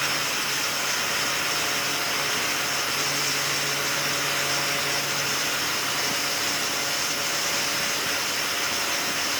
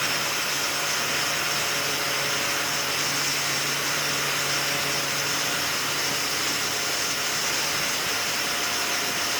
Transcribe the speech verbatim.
(no speech)